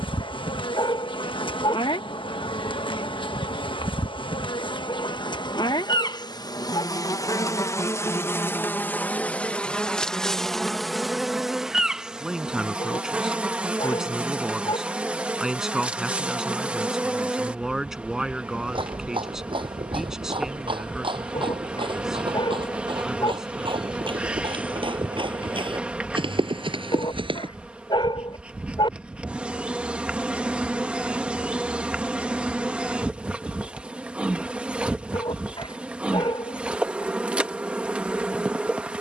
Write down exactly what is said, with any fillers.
Alright? Alright? Laying time approaches. Towards the middle of August, I install half a dozen migrant spiders in large wire gauze cages, each standing at an earthen plate.